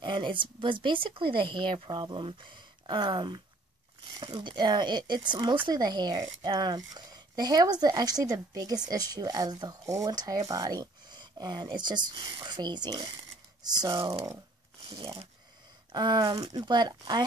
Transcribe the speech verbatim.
and it was basically the hair problem. Um, uh, it, it's mostly the hair. Um, the hair was the, actually the biggest issue out of the whole entire body, and it's just crazy. So, yeah. Um, but I